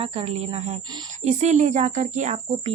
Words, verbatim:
कर लेना है। इसे ले जा कर के आपको